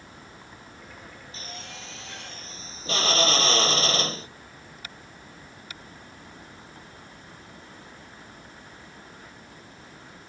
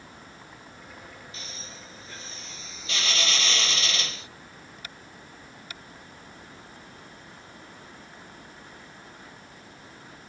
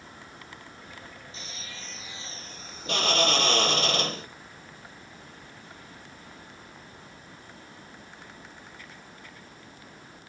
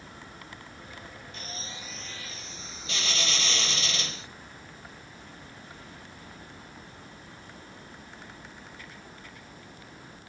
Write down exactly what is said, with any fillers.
(no speech)